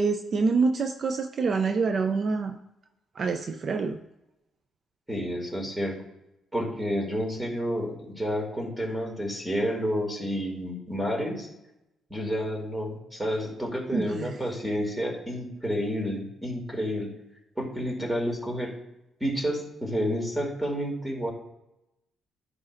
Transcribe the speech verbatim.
Es tiene muchas cosas que le van a ayudar a uno a a descifrarlo. Sí, eso es cierto. Porque yo en serio, ya con temas de cielos y mares, yo ya no, o sea, es- toca tener una paciencia increíble, increíble, porque literal es coger fichas que se ven exactamente igual